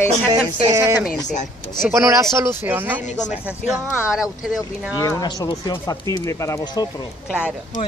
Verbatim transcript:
Exactamente. Exactamente. Exacto. Supone una solución, ¿no? Esa es mi conversación, ahora ustedes opinan. Y es una solución factible para vosotros. Claro.